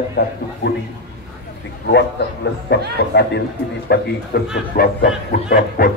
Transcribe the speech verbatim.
Budi dikeluarkan oleh sang pengadil ini bagi kesebelasan putra